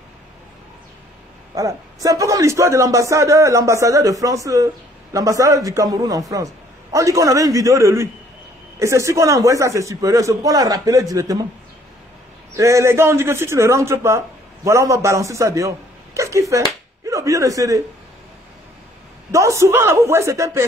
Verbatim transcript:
Voilà. C'est un peu comme l'histoire de l'ambassadeur, l'ambassadeur de France, l'ambassadeur du Cameroun en France. On dit qu'on avait une vidéo de lui. Et c'est sûr qu'on a envoyé ça à ses supérieurs. C'est pourquoi on l'a rappelé directement. Et les gars ont dit que si tu ne rentres pas, voilà, on va balancer ça dehors. Qu'est-ce qu'il fait? Il est obligé de céder. Donc souvent, là, vous voyez certains personnes.